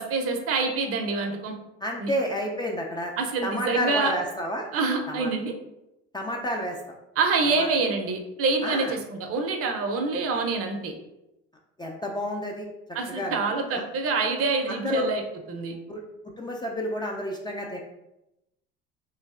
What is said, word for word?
పసుపేసేస్తే అయిపోయిద్దండి వంటకం. అంతే అయిపోయిందక్కడ. అసలు టమాటాలు నిజంగా గూడా వేస్తావా? టమా ఏంటండి? టమాటాలు వేస్తావు. అహా! టమాటా ఏమెయనండి. ప్లెయిన్‌గానే ఆ! చేసుకుంటా. ఓన్లీ ట ఓన్లీ ఆనియన్ అంతే. ఎంత బావుందది అసలు చక్కగాను. చాలా ఆ! చక్కగా ఐదే ఐదు అందరూ నిమిషాల్లో అయిపోతుంది. కు కుటుంబ సభ్యులు గూడా అందరూ ఇష్టంగా తిన్